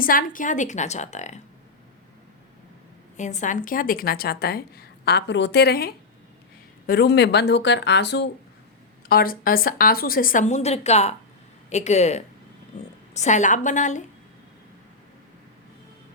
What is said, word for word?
इंसान क्या दिखना चाहता है? इंसान क्या दिखना चाहता है? आप रोते रहें, रूम में बंद होकर आंसू और आंसू से समुद्र का एक सैलाब बना ले,